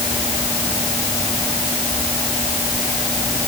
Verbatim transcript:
(no speech)